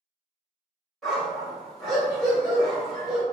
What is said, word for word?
(no speech)